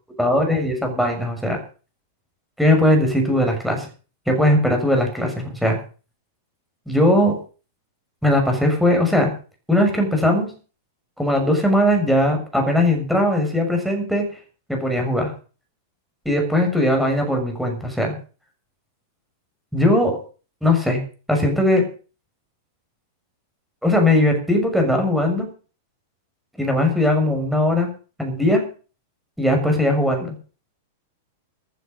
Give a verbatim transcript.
computadores y esas vainas, o sea, ¿qué me puedes decir tú de las clases? ¿Qué puedes esperar tú de las clases? O sea, yo me la pasé fue, o sea, una vez que empezamos, como a las dos semanas ya apenas entraba, decía presente, me ponía a jugar. Y después estudiaba la vaina por mi cuenta, o sea, yo no sé, la siento que, o sea, me divertí porque andaba jugando y nada más estudiaba como una hora al día y ya después seguía jugando.